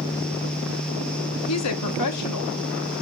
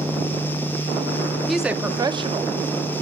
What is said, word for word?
He's a professional.